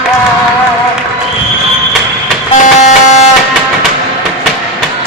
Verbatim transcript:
(no speech)